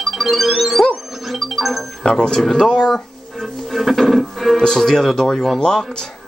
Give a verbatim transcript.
Woo! Now go through the door. This was the other door you unlocked.